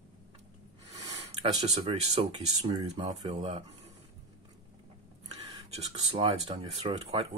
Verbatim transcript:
That's just a very silky, smooth mouthfeel, that. Just slides down your throat quite